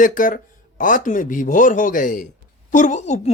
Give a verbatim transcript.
देखकर आत्म विभोर हो गए। पूर्व उप